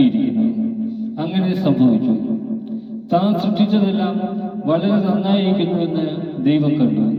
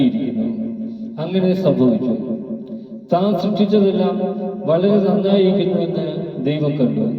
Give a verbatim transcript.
അങ്ങനെ സംഭവിച്ചു. താൻ സൃഷ്ടിച്ചതെല്ലാം വളരെ നന്നായിരിക്കുന്നുവെന്ന് ദൈവം കണ്ടു.